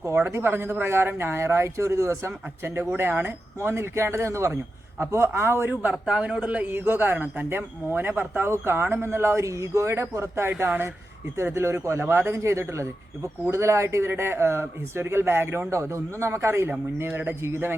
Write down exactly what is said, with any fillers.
കോടതി പറഞ്ഞത് പ്രകാരം ഞായറാഴ്ച ഒരു ദിവസം അച്ഛൻ്റെ കൂടെയാണ് മോൻ നിൽക്കേണ്ടത് എന്ന് പറഞ്ഞു. അപ്പോൾ ആ ഒരു ഭർത്താവിനോടുള്ള ഈഗോ കാരണം, തൻ്റെ മോനെ ഭർത്താവ് കാണുമെന്നുള്ള ഒരു ഈഗോയുടെ പുറത്തായിട്ടാണ് ഇത്തരത്തിലൊരു കൊലപാതകം ചെയ്തിട്ടുള്ളത്. ഇപ്പോൾ കൂടുതലായിട്ട് ഇവരുടെ ഹിസ്റ്റോറിക്കൽ ബാക്ക്ഗ്രൗണ്ടോ ഇതൊന്നും നമുക്കറിയില്ല, മുന്നേ ഇവരുടെ ജീവിതം